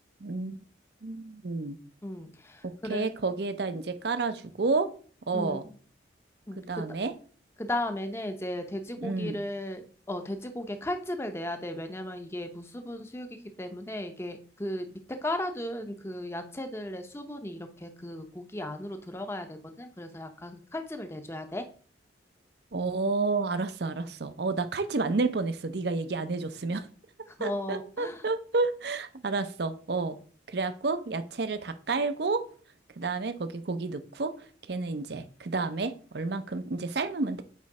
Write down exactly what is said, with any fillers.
음. 음. 음. 어, 그래. 걔 거기에다 이제 깔아주고, 음. 어, 그 음. 그, 다음에, 그 다음에는 이제 음, 돼지고기를, 어, 돼지고기에 칼집을 내야 돼. 왜냐면 이게 무수분 수육이기 때문에 이게 그 밑에 깔아둔 그 야채들의 수분이 이렇게 그 고기 안으로 들어가야 되거든. 그래서 약간 칼집을 내줘야 돼. 어, 알았어, 알았어. 어, 나 칼집 안 낼 뻔했어. 네가 얘기 안 해줬으면. 어, 알았어. 어, 그래갖고 야채를 다 깔고, 그 다음에 거기 고기 넣고, 걔는 이제, 그 다음에 얼만큼 이제 삶으면 돼.